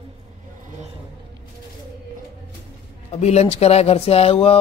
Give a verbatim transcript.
अभी लंच करा है, घर से आया हुआ।